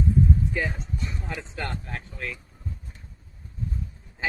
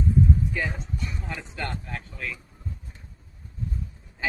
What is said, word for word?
Let's get a lot of stuff, actually.